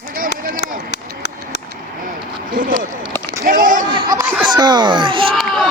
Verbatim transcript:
সুন্দর